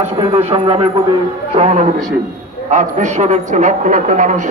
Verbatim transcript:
কাশ্মীরদের সংগ্রামের প্রতি সহানুভূতিশীল। আজ বিশ্ব দেখছে লক্ষ লক্ষ মানুষ